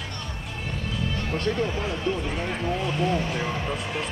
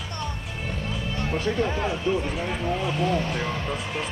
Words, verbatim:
Ma sõiduvad vahel tõud, meil on nuovo pomp ja tas, tas